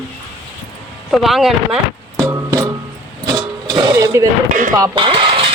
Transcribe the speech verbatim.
இப்போ வாங்க நம்ம இது எப்படி வெந்திருக்குன்னு பார்ப்போம்.